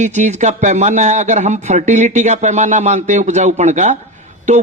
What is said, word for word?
चीज का पैमाना है, अगर हम फर्टिलिटी का पैमाना मानते हैं उपजाऊपन का,